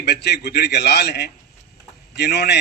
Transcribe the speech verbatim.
बच्चे गुदड़ी के लाल हैं जिन्होंने